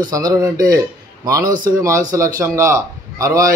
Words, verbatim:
సందర్భం అంటే మానవ సేవ మానవ లక్ష్యంగా అరవై